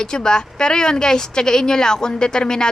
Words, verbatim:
YouTube ah. Pero yun guys, tiyagain nyo lang kung determinado